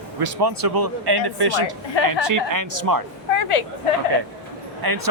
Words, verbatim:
responsible and, and efficient and cheap and smart. Perfect. Okay. And so